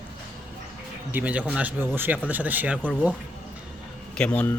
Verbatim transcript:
ডিমে যখন আসবে অবশ্যই আপনাদের সাথে শেয়ার করব কেমন